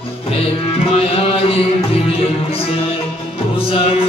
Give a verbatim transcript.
Hep hayalin gülümser uzak